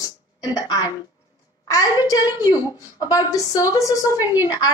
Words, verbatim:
in the army. I'll be telling you about the services of Indian Army